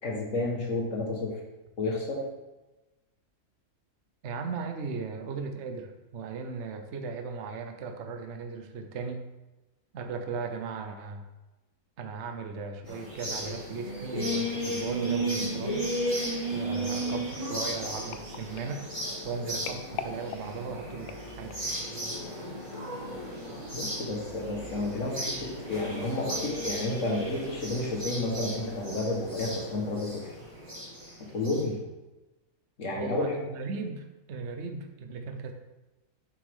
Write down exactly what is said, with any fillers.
كسبان شوط ثلاثة صفر ويخسر. يا عم عادي، قدرة قادر. وبعدين في لعيبة معينة كده قررت إنها تنزل الشوط التاني، قال لك لا يا جماعة، أنا أنا هعمل شوية كده تعديلات في جسمي وأمسك البال وأزود السرعات وأكبر شوية عظمة السمانة وأنزل أقطع اللعيبة ببعضها وأحط له عادي. بص بس بس لما تبقى مش يعني هم اكيد يعني انت لما تيجي تخش بين شوطين مثلا انت كمدرب وفريق خسران ثلاثة صفر هتقول له ايه؟ يعني هو اول الغريب الغريب اللي كان كاتب